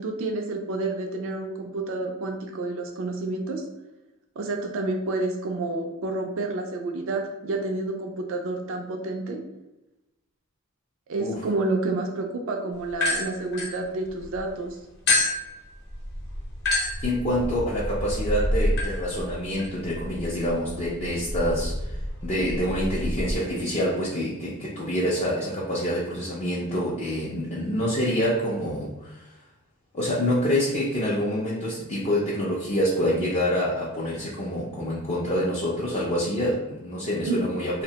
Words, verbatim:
tú tienes el poder de tener un computador cuántico y los conocimientos, o sea, tú también puedes como corromper la seguridad ya teniendo un computador tan potente. Es Uf, como lo que más preocupa, como la, la seguridad de tus datos. y en cuanto a la capacidad de, de razonamiento, entre comillas, digamos, de, de estas, de, de una inteligencia artificial, pues que, que- que tuviera esa, esa capacidad de procesamiento, eh, n- no sería como, o sea, ¿no crees que, que en algún momento este tipo de tecnologías puedan llegar a, a ponerse como, como en contra de nosotros? Algo así, eh, no sé, me suena muy a